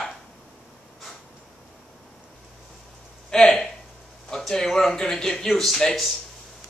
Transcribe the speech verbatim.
Hey, I'll tell you what I'm gonna give you, snakes.